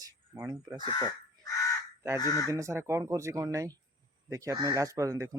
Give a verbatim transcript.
morning पूरा super तो आज मैं दिन सारा कौन कर देखिए लास्ट पर्यटन देखो